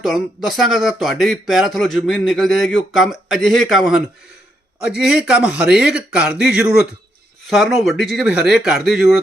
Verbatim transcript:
ਤੁਹਾਨੂੰ ਦੱਸਾਂਗਾ ਤਾਂ ਤੁਹਾਡੇ ਵੀ ਪੈਰਾਂ ਥੱਲੋਂ ਜ਼ਮੀਨ ਨਿਕਲ ਜਾਏਗੀ। ਉਹ ਕੰਮ ਅਜਿਹੇ ਕੰਮ ਹਨ, ਅਜਿਹੇ ਕੰਮ ਹਰੇਕ ਘਰ ਦੀ ਜ਼ਰੂਰਤ, ਸਾਰਿਆਂ ਨਾਲੋਂ ਵੱਡੀ ਚੀਜ਼ ਵੀ ਹਰੇਕ ਘਰ ਦੀ ਜ਼ਰੂਰਤ